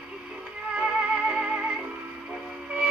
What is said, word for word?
(no speech)